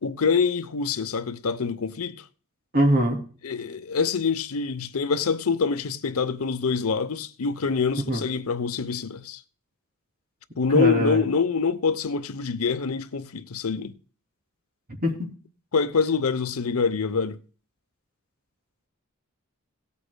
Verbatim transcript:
Ucrânia e Rússia, saca, que tá tendo conflito. Uhum, E- Essa linha de, de trem vai ser absolutamente respeitada pelos dois lados e ucranianos uhum. conseguem ir pra Rússia e vice-versa. Tipo, não, não, Caralho. não, não pode ser motivo de guerra nem de conflito essa linha. Quais, quais lugares você ligaria, velho?